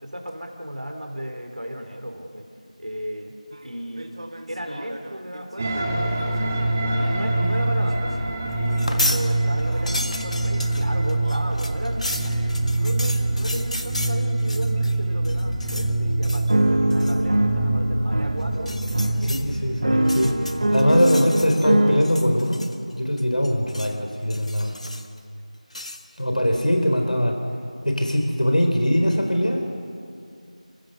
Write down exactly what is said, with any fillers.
Esas palmas como las armas de Caballero Negro, eh, y eran lentos de la fuerza. No era para nada. Claro, cortaba, pero era. No tenían tanta vida individualmente, pero pegaban fuerte y aparte de la mitad de la pelea empezaron a aparecer más de a cuatro. Sí, sí, sí. Además de repente estaban peleando por uno, yo te tiraba un rayo así de la nada. No aparecía y te mataban. Es que si te ponías Kiridi en esa pelea,